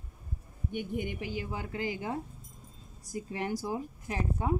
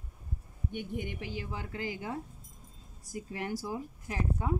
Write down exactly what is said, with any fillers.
ये घेरे पे ये वर्क रहेगा सीक्वेंस और थ्रेड का।